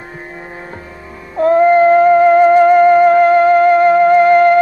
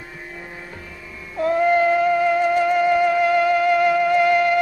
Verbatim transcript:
(no speech)